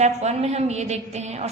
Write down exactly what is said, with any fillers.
step one में हम ये देखते हैं और